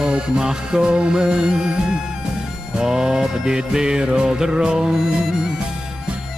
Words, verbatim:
ook mag komen op dit wereldrond.